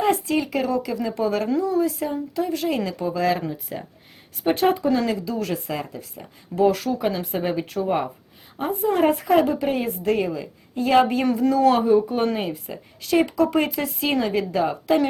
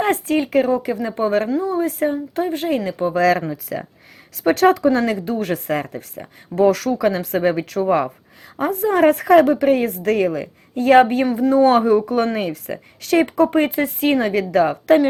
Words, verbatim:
А стільки років не повернулися, то й вже й не повернуться. Спочатку на них дуже сердився, бо ошуканим себе відчував. А зараз хай би приїздили, я б їм в ноги уклонився, ще й б копицю сіно віддав, та